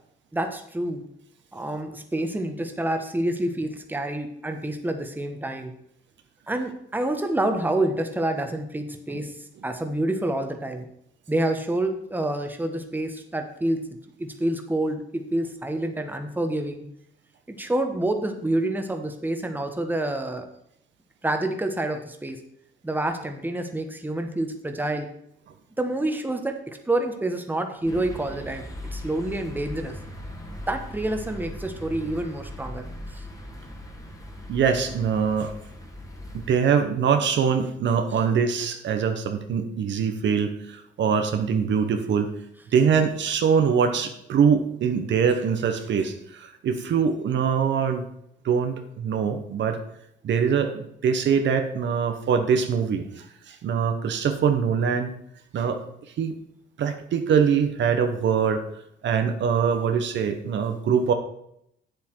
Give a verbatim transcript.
That's true. Um, space in Interstellar seriously feels scary and peaceful at the same time. And I also loved how Interstellar doesn't treat space as a beautiful all the time. They have showed uh, showed the space that feels it feels cold, it feels silent and unforgiving. It showed both the beautiness of the space and also the tragedical side of the space. The vast emptiness makes human feels fragile. The movie shows that exploring space is not heroic all the time. It's lonely and dangerous. That realism makes the story even more stronger. Yes, no, they have not shown no, all this as a something easy fail or something beautiful. They have shown what's true in there in such space. If you no, don't know, but there is a they say that no, for this movie, no, Christopher Nolan, no, he practically had a word and uh, what do you say, a group of